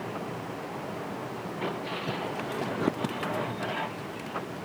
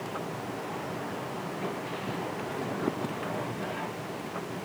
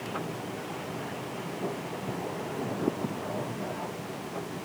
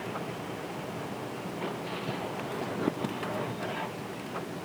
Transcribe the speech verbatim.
(no speech)